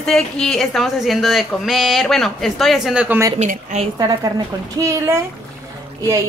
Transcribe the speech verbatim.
Estoy aquí, estamos haciendo de comer. Bueno, estoy haciendo de comer. Miren, ahí está la carne con chile. Y ahí